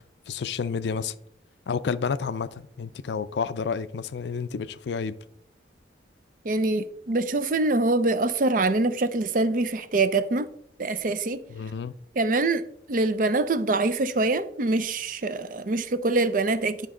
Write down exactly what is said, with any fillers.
في السوشيال ميديا مثلا، او كالبنات عامه، انت كو- كواحده رايك مثلا ان انت بتشوفيه عيب؟ يعني بشوف ان هو بيأثر علينا بشكل سلبي في احتياجاتنا، ده اساسي. مهم. كمان للبنات الضعيفة شوية، مش مش لكل البنات اكيد.